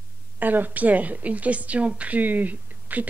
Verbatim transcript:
Alors Pierre, une question plus, plus